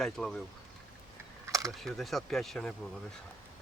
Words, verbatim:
ловив. На шістдесят п'ять ще не було.